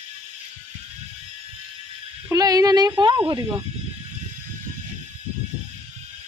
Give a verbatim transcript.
full एना नहीं कौन कर